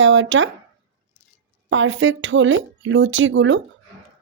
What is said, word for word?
দেওয়াটা পারফেক্ট হলে লুচিগুলো